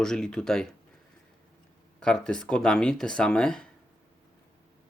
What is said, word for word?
Włożyli tutaj karty z kodami, te same.